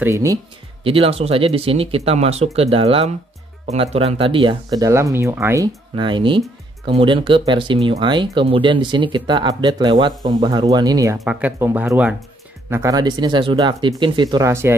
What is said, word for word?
free ini. Jadi langsung saja di sini kita masuk ke dalam pengaturan tadi ya, ke dalam M I U I. Nah, ini kemudian ke versi M I U I, kemudian di sini kita update lewat pembaharuan ini ya, paket pembaharuan. Nah, karena di sini saya sudah aktifkan fitur rahasia